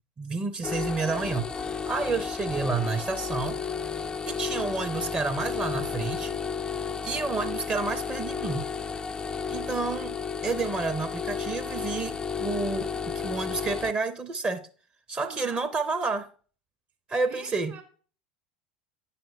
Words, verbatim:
vinte e seis e meia da manhã. Aí eu cheguei lá na estação e tinha um ônibus que era mais lá na frente e um ônibus que era mais perto de mim. Então eu dei uma olhada no aplicativo e vi o, o ônibus que eu ia pegar e tudo certo. Só que ele não tava lá. Aí eu pensei,